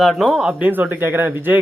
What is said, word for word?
அப்படின்னு சொல்லிட்டு கேட்குறேன். விஜய்